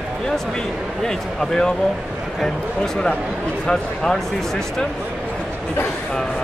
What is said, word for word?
Yes, we yeah, it's available, and also that it has R C system. It, uh,